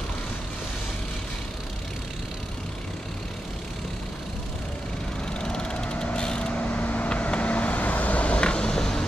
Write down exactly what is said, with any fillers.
(no speech)